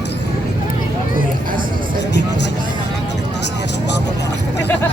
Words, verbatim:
Kuya, as sa